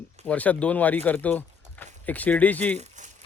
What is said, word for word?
वर्षात दोन वारी करतो, एक शिर्डीची